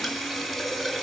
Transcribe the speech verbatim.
(no speech)